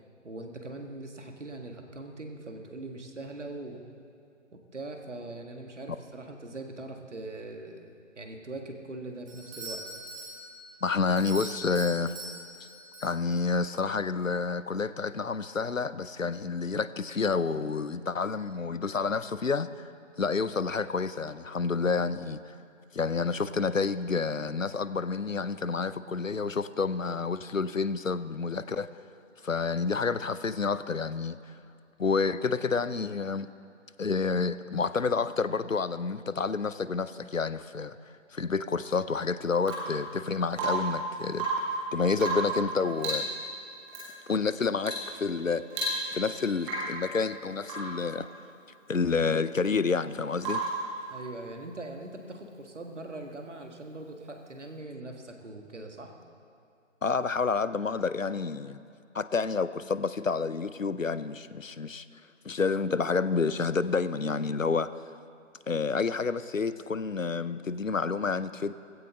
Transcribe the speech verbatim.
وانت كمان لسه حكي لي عن الاكاونتنج فبتقول لي مش سهله و... وبتاع، فيعني انا مش عارف الصراحه انت ازاي بتعرف ت... يعني تواكب كل ده في نفس الوقت. ما احنا يعني بص آه، يعني الصراحة الكلية بتاعتنا اه مش سهلة، بس يعني اللي يركز فيها ويتعلم ويدوس على نفسه فيها لا يوصل لحاجة كويسة يعني الحمد لله. يعني يعني أنا شفت نتائج ناس أكبر مني يعني كانوا معايا في الكلية، وشفتهم آه، وصلوا لفين بسبب المذاكرة. فيعني دي حاجة بتحفزني أكتر يعني. وكده كده يعني آم، آه، معتمدة أكتر برضو على إن أنت تعلم نفسك بنفسك يعني في في البيت كورسات وحاجات كده اهوت تفرق معاك أوي إنك تميزك بينك أنت و... والناس اللي معاك في ال... في نفس ال- المكان أو نفس ال... ال... الكارير يعني فاهم قصدي؟ ايوه يعني انت يعني انت بتاخد كورسات بره الجامعه علشان برضو تح- تنمي من نفسك وكده صح؟ اه بحاول على قد ما اقدر يعني، حتى يعني لو كورسات بسيطة على اليوتيوب يعني مش مش مش مش لازم تبقى حاجات بشهادات دايما يعني اللي هو آه، اي حاجة بس ايه تكون آه، بتديني معلومة يعني تفيد